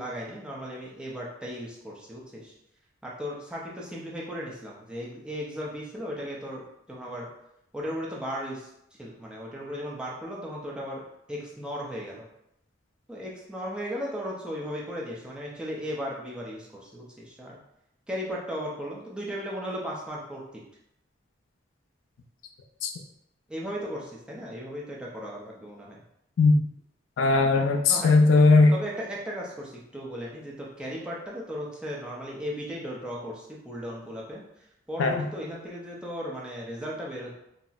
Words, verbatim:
লাগাইনি, normally আমি এই বারটাই use করছি, বুঝছিস? আর তোর সার্কিট তো সিম্পলিফাই করে দিছিলাম, যে এ এক্সর বি ছিল ওইটাকে তোর যখন আবার ওটার উপরে তো বার ইউজ ছিল, মানে ওটার উপরে যখন বার করলো তখন তো ওটা আবার এক্স নর হয়ে গেল। তো এক্স নর হয়ে গেলে তোর হচ্ছে ওইভাবেই করে দিয়েছে, মানে অ্যাকচুয়ালি এ বার বি বার ইউজ করছি, বুঝছিস? আর ক্যারি পার্টটা ওভার করলাম, তো দুইটা মিলে মনে হলো পাঁচ মার্ক কমপ্লিট। এইভাবেই তো করছিস তাই না? এইভাবেই তো এটা করা লাগবে মনে হয়। আর হচ্ছে তবে একটা একটা কাজ করছি একটু বলে নি, যে তোর ক্যারি পার্টটাতে তোর হচ্ছে নরমালি এ বিটাই ড্র করছি পুল ডাউন পুল আপে, পরে তো এখান থেকে যে তোর মানে রেজাল্টটা বের